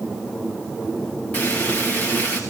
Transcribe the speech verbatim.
(no speech)